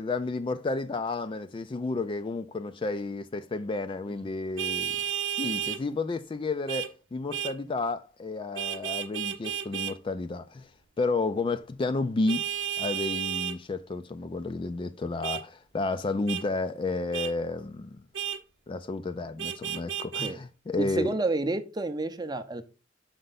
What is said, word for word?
dammi l'immortalità, amen, sei sicuro che comunque non c'hai, stai, stai bene, quindi sì, se si potesse chiedere l'immortalità eh, avrei chiesto l'immortalità, però come piano B avrei scelto insomma quello che ti ho detto, la, la salute, eh, la salute eterna, insomma, ecco. Sì. Il secondo E- avevi detto invece la,